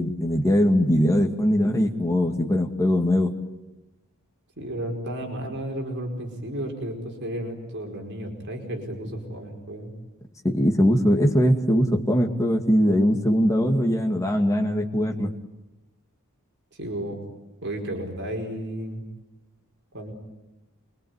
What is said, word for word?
te metía a ver un video de Fortnite ahora y es como si fuera un juego nuevo. Sí, pero está de más no de lo mejor al principio, porque después se dieron estos los niños tryhard y se puso fome el juego. Sí, y se puso, eso es, se puso fome el juego así de un segundo a otro, ya no daban ganas de jugarlo. Sí, o, o te acordáis cuando